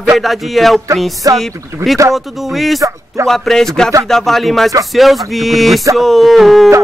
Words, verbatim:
A verdade é o princípio, e com tudo isso tu aprende que a vida vale mais que seus vícios.